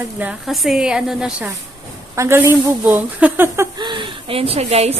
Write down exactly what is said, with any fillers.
na kasi ano na siya, tanggal na yung bubong. Ayan siya guys.